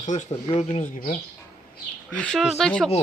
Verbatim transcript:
Arkadaşlar gördüğünüz gibi şurada çok bu.